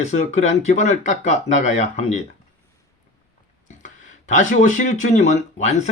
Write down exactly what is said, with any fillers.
그래서 그러한 기반을 닦아 나가야 합니다. 다시 오실 주님은 완성